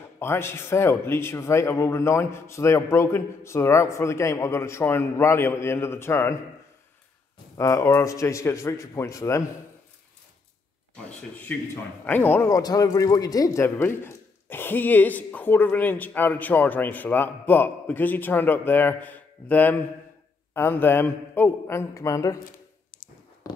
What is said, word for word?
I actually failed. Leech of eight, I rolled a nine, so they are broken, so they're out for the game. I've got to try and rally them at the end of the turn, uh, or else Jace gets victory points for them. Right, so shooting time. Hang on, I've got to tell everybody what you did, everybody. He is quarter of an inch out of charge range for that, but because he turned up there, them and them, oh, and Commander,